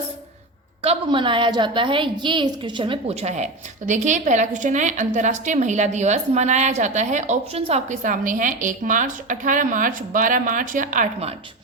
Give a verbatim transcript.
दिवस कब मनाया जाता है, ये इस क्वेश्चन में पूछा है। तो देखिए पहला क्वेश्चन है, अंतर्राष्ट्रीय महिला दिवस मनाया जाता है। ऑप्शंस आपके सामने हैं, एक मार्च, अठारह मार्च, बारह मार्च या आठ मार्च।